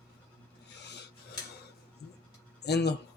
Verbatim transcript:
In the